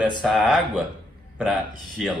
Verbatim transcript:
essa água para gelar.